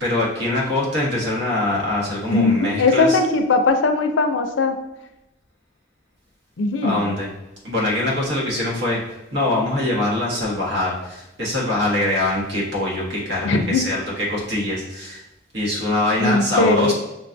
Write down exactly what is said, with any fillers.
pero aquí en la costa empezaron a, a hacer como Mm, esa mezclas. salchipapa está muy famosa. ¿A Ujú. dónde? Bueno, aquí en la costa lo que hicieron fue, no, vamos a llevarla a salvajar. Y a salvajar le agregaban qué pollo, qué carne, qué cerdo, qué costillas. Y es una vaina En sabrosa. serio.